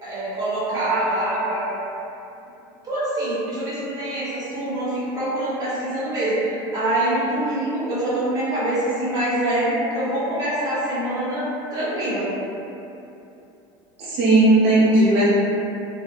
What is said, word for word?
Eh, colocava tudo assim, jurisprudência, súmula, eu fico procurando, pesquisando mesmo. Aí no domingo eu já estou com minha cabeça, assim, mais leve, porque eu vou começar a semana tranquila. Sim, entendi, mas